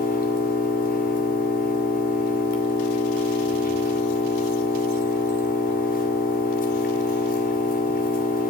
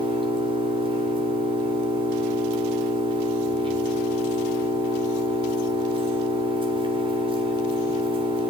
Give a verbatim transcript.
(no speech)